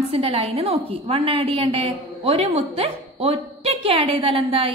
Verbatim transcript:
പോയിന്റ്സിന്റെ line നോക്കി. One add ചെയ്യണ്ടേ? ഒരു മുത്ത് ഒറ്റയ്ക്ക് ആഡ് ചെയ്താൽ എന്തായി?